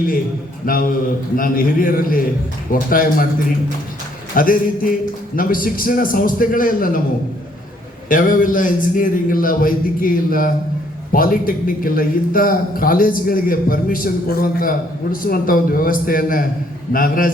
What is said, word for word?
ಇಲ್ಲಿ ನಾವು ನಾನು ಹಿರಿಯರಲ್ಲಿ ಒತ್ತಾಯ ಮಾಡ್ತೀನಿ. ಅದೇ ರೀತಿ ನಮ್ಮ ಶಿಕ್ಷಣ ಸಂಸ್ಥೆಗಳೇ ಇಲ್ಲ, ನಾವು ಯಾವ್ಯಾವೆಲ್ಲ ಇಂಜಿನಿಯರಿಂಗ್ ಇಲ್ಲ, ವೈದ್ಯಕೀಯ ಇಲ್ಲ, ಪಾಲಿಟೆಕ್ನಿಕ್ ಇಲ್ಲ, ಇಂಥ ಕಾಲೇಜ್ಗಳಿಗೆ ಪರ್ಮಿಷನ್ ಕೊಡುವಂಥ ಕೊಡಿಸುವಂಥ ಒಂದು ವ್ಯವಸ್ಥೆಯನ್ನು ನಾಗರಾಜ್